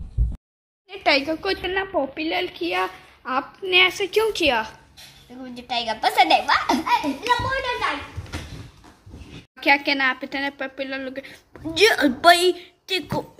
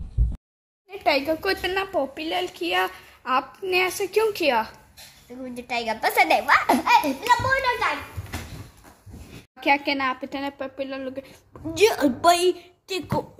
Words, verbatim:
Tiger को इतना popular किया, आपने ऐसा क्यों किया? मुझे टाइगर पसंद है। क्या कहना, आप इतने पॉपुलर लोग? भाई देखो